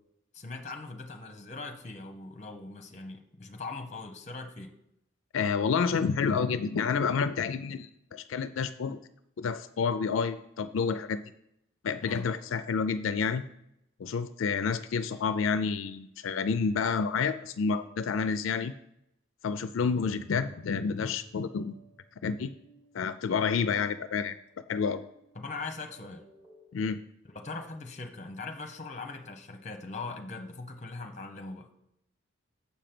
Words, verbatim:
سمعت عنه في الداتا اناليسيس، ايه رايك فيه؟ او لو بس يعني مش متعمق قوي، بس ايه رايك فيه؟ آه والله انا شايفه حلو قوي جدا. يعني انا بامانه بتعجبني اشكال الداشبورد وده في باور بي اي تابلو والحاجات دي، ب- بجد اه. بحسها حلوه جدا يعني. وشفت آه، ناس كتير صحابي يعني شغالين بقى معايا، بس هم داتا اناليز يعني، فبشوف لهم بروجكتات آه، بداشبورد والحاجات دي، فبتبقى رهيبه يعني بامانه، يعني بتبقى حلوه قوي. طب انا عايز اسالك سؤال. امم لو تعرف حد في شركه، انت عارف بقى الشغل العملي بتاع الشركات اللي هو الجد، فكك من اللي احنا بنتعلمه بقى.